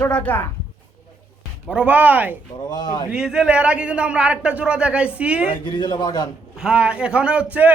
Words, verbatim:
টাকা বড় ভাই বড় ভাই গ্রিজেল এর আগে কিন্তু আমরা আরেকটা জোড়া দেখাইছি গ্রিজেল বাগান হ্যাঁ এখানে হচ্ছে